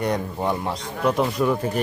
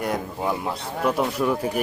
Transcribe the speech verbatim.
ওয়াল মাছ প্রথম শুরু থেকে